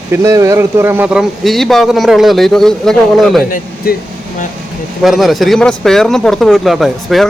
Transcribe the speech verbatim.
പിന്നെ വേറെ എടുത്തു പറയാൻ മാത്രം ഈ ഭാഗം നമ്മുടെ ഉള്ളതല്ലേ, ഇതൊക്കെ ഉള്ളതല്ലേ വരുന്നല്ലേ? ശരിക്കും പറയാം സ്പെയറിന് പുറത്ത് പോയിട്ടില്ല കേട്ടെ. സ്പെയർ